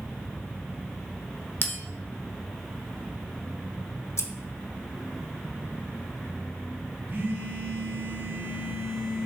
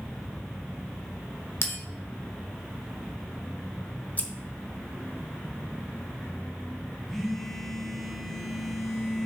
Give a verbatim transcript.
(no speech)